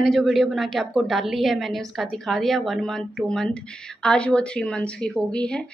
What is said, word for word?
मैंने जो वीडियो बना के आपको डाल ली है, मैंने उसका दिखा दिया वन मंथ टू मंथ, आज वो थ्री मंथ्स की हो गई है।